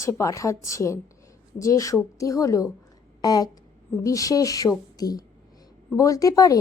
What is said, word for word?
পাঠাচ্ছেন, যে শক্তি হলো এক বিশেষ শক্তি। বলতে পারেন